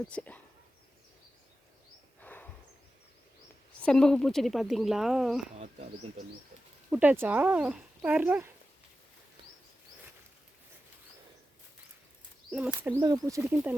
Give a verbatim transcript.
செண்பக பூச்செடி பார்த்தீங்களா? விட்டாச்சா பாருடா. நம்ம செண்பக பூச்செடிக்கும் தண்ணி